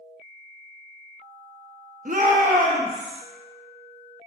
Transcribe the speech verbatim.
Lance!